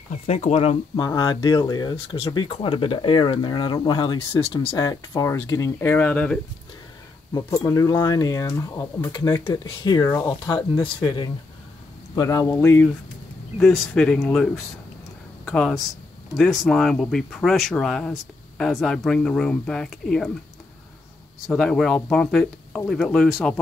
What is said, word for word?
I think what I'm, my ideal is, because there'll be quite a bit of air in there, and I don't know how these systems act as far as getting air out of it. I'm going to put my new line in. I'll, I'm going to connect it here. I'll tighten this fitting, but I will leave this fitting loose, because this line will be pressurized as I bring the room back in. So that way I'll bump it, I'll leave it loose, I'll bump